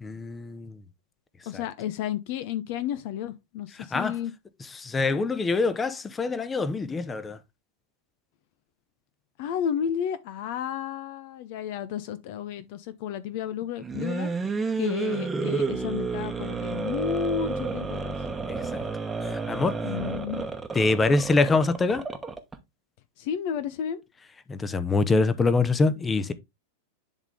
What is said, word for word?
Mm, O sea, exacto. esa, ¿en qué, en qué año salió? No sé Ah, si... según lo que yo veo acá, se fue del año dos mil diez, la verdad. Ah, dos mil diez. Ah, ya, ya. Entonces, ok, entonces como la típica película, película que eh, es ambientada como en mucho tiempo atrás. Exacto. Amor, ¿te parece si la dejamos hasta acá? Sí, me parece bien. Entonces, muchas gracias por la conversación y sí,